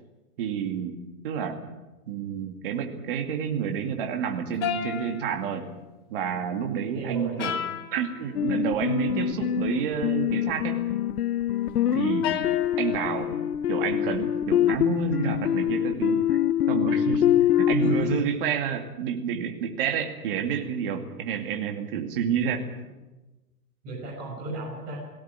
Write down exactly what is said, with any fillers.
thì tức là ừm, cái bệnh cái cái cái người đấy người ta đã nằm ở trên trên trên sàn rồi, và lúc đấy anh kiểu lần đầu anh mới tiếp xúc với ờ, cái xác ấy, thì anh vào kiểu anh khấn kiểu Nam mô Di Đà Phật này kia các thứ, xong rồi anh vừa giơ cái que ra định định định test ấy, thì em biết cái gì không, em em em em thử suy nghĩ xem. Người ta còn cử động không ta?